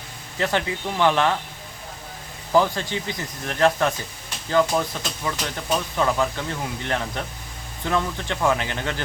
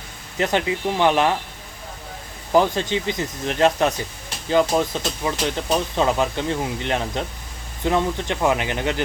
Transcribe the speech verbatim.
त्यासाठी तुम्हाला पावसाची इफिशियन्सी जर जास्त असेल किंवा पाऊस सतत पडतो आहे तर पाऊस थोडाफार कमी होऊन गेल्यानंतर चुनामूळच्या फवारण्या घेणं गरजेचं